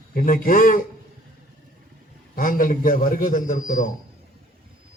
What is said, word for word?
இன்னைக்கு நாங்கள் இங்க வருகை தந்திருக்கிறோம்.